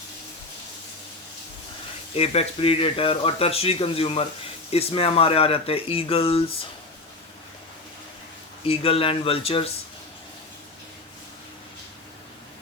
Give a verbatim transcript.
apex predator और tertiary consumer, इसमें हमारे आ जाते हैं ईगल्स, ईगल एंड वल्चर्स,